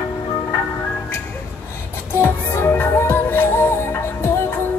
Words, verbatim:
그때 없음 무한한 널 본